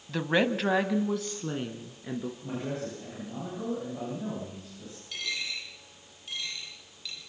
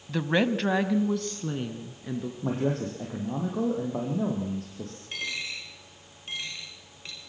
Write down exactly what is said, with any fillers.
The red dragon was slain, and the My dress is economical and by no means just